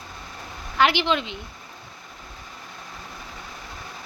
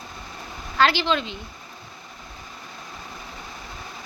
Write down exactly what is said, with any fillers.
আর কি পড়বি?